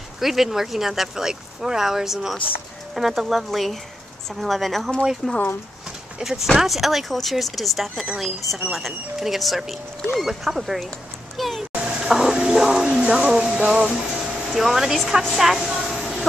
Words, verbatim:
We've been working on that for like four hours almost. I'm at the lovely seven eleven, a home away from home. If it's not L A Cultures, it is definitely seven eleven. Gonna get a Slurpee. Ooh, with Papa Berry. Yay! Oh, nom, nom, nom. Do you want one of these cups, Dad?